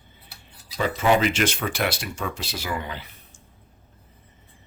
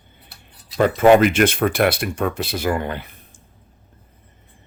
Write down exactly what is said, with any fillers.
but probably just for testing purposes only.